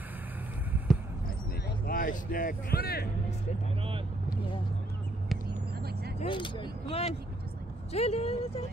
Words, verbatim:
Nice, Nick. That's good. Yeah. Come on.